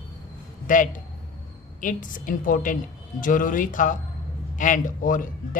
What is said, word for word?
that it's important ज़रूरी था and और